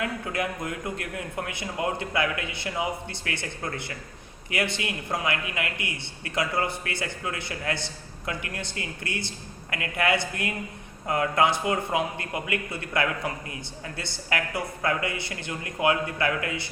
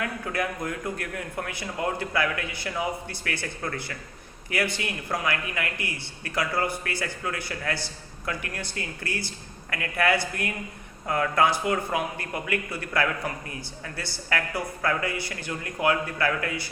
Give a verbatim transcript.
And today I am going to give you information about the privatization of the space exploration. We have seen from nineteen nineties the control of space exploration has continuously increased, and it has been uh, transferred from the public to the private companies, and this act of privatization is only called the privatization